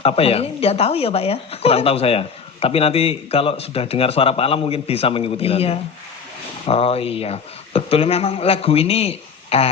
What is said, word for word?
apa ya? Ini tidak tahu ya Pak ya. Kurang tahu saya. Tapi nanti kalau sudah dengar suara Pak Alam mungkin bisa mengikuti iya. nanti. Oh iya, betul memang lagu ini